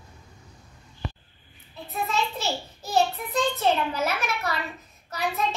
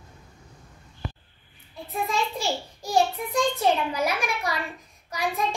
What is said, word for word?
Exercise three. ఈ exercise చేయడం వల్ల మన కాన్సంట్రేషన్